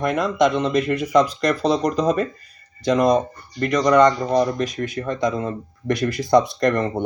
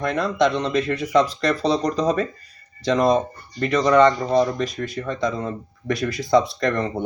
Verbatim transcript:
হয় না, তার জন্য বেশি বেশি সাবস্ক্রাইব ফলো করতে হবে, যেন ভিডিও করার আগ্রহ আরও বেশি বেশি হয়। তার জন্য বেশি বেশি সাবস্ক্রাইব এবং ফলো